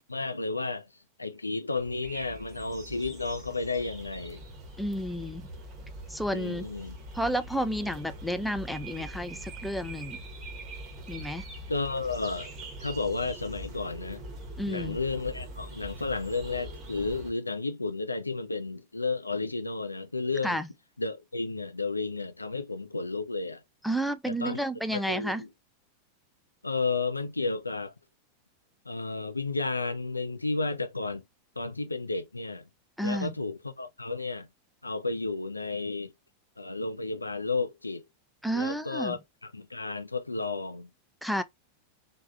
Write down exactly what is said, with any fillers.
มากเลยว่า ไอ้ผีตนนี้เนี่ย มันเอาชีวิตน้องเขาไปได้ยังไง? อืม ส่วน อืม เพราะ แล้วพอมีหนังแบบแนะนำแอมอีกไหมคะ อีกสักเรื่องหนึ่ง มีไหม? ก็ ถ้าบอกว่าสมัยก่อนนะ อืม หนังเรื่องแรก ออก หนังฝรั่งเรื่องแรก หรือ หรือหนังญี่ปุ่นก็ได้ที่มันเป็นเรื่องออริจินัลนะ คือเรื่อง ค่ะ The Ring อะ The Ring อะ ทำให้ผมขนลุกเลยอะ อา เแปต่น เนตอนทืี่่องเป็นยังไงคะ? เอ่อ มันเกี่ยวกับ เอ่อ วิญญาณหนึ่งที่ว่าแต่ก่อนตอนที่เป็นเด็กเนี่ย อแล้วก็า ถูกพ่อเขาเนี่ยเอาไปอยู่ใน เอ่อ โรงพยาบาลโรคจิต อแล้วก็า ทำการทดลอง ค่ะ